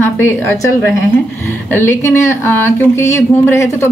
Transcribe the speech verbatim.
यहाँ पे चल रहे हैं, लेकिन क्योंकि ये घूम रहे थे तो